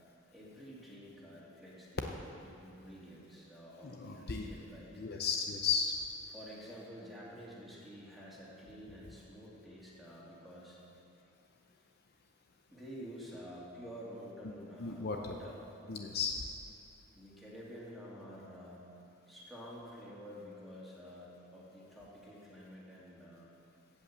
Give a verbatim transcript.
Every drink uh, reflects the ingredients uh, of the Tea. region, right? Yes, yes. For example, Japanese whiskey has a clean and smooth taste uh, because they use uh, pure mountain uh, Water. water. Yes. The Caribbean are uh, strong flavored because uh, of the tropical climate and uh,